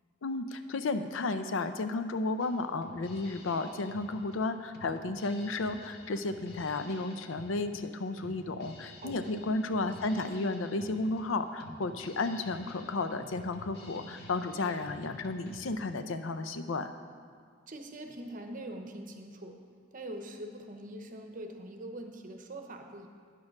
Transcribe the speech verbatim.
嗯，推荐你看一下健康中国官网、人民日报健康客户端，还有丁香医生这些平台啊，内容权威且通俗易懂。你也可以关注啊三甲医院的微信公众号，获取安全可靠的健康科普，帮助家人啊养成理性看待健康的习惯。这些平台内容听清楚，但有时不同医生对同一个问题的说法不一。